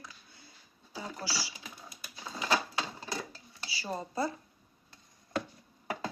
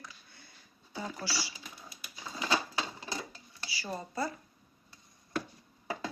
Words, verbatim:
також чопер.